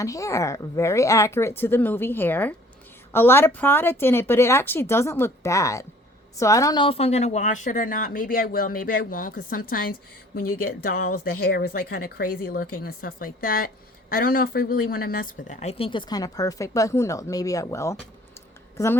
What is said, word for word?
hair. Very accurate to the movie hair. A lot of product in it, but it actually doesn't look bad. So I don't know if I'm going to wash it or not. Maybe I will, maybe I won't, because sometimes when you get dolls, the hair is like kind of crazy looking and stuff like that. I don't know if I really want to mess with it. I think it's kind of perfect, but who knows? Maybe I will, because I'm